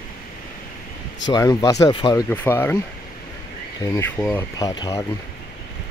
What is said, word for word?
zu einem Wasserfall gefahren, den ich vor ein paar Tagen